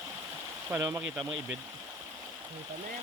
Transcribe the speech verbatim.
Paano makita mga ibid? Makita na yan.